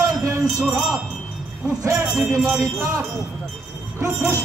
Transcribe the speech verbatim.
de însurat, cu fete de măritat, cât